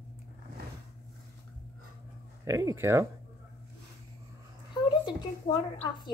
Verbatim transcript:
There you go. How does it drink water off you?